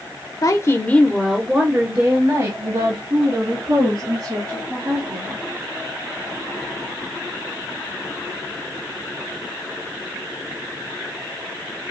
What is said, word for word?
Psyche, meanwhile, wandered day and night without food or repose in search of her husband.